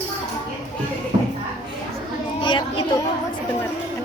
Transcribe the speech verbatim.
Lihat itu sebentar.